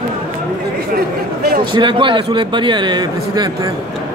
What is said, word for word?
Si ragguaglia sulle barriere, Presidente?